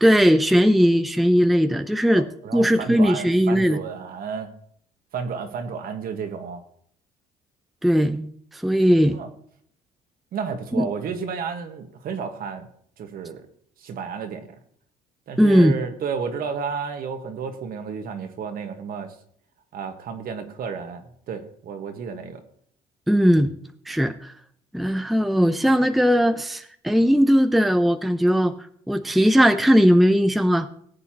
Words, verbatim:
对，悬疑悬疑类的，就是然后故事推理悬反转反疑类的。转翻转翻转，就这种。对，所以啊，那还不错。我觉得西班牙很少看就是西班牙的电影儿，但是嗯，对我知道他有很多出名的，就像你说那个什么啊看不见的客人，对我我记得那个。嗯，是，然后像那个，哎，印度的，我感觉哦，我提一下，看你有没有印象啊？